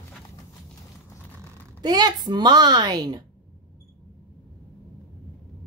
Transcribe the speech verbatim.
That's mine.